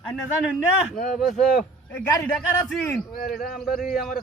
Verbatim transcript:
আন্না জানুন না না বস এই গাড়িটা কার আছিন গাড়িটা আমদারি আমার